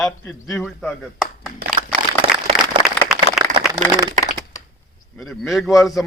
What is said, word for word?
आपकी दी हुई ताकत मेरे मेरे मेघवाल